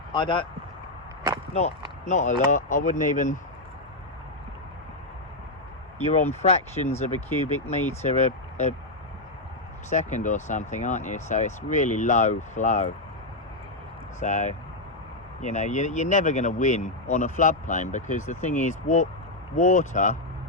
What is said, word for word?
I don't, not, not a lot. I wouldn't even, you're on fractions of a cubic meter a, a second or something, aren't you? So it's really low flow. So, you know, you, you're never going to win on a floodplain, because the thing is, wa water